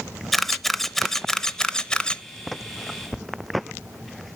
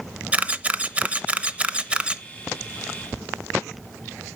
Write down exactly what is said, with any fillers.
(no speech)